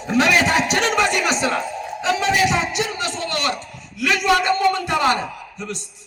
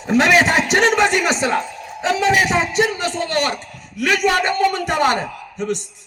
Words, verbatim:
እመቤታችንን በዚህ ይመስላል። እመቤታችን መሶበ ወርቅ፣ ልጇ ደግሞ ምን ተባለ? ህብስት